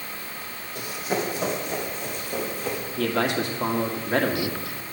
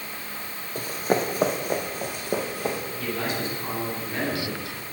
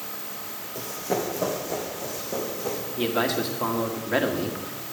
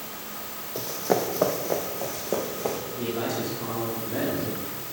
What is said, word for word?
The advice was followed readily,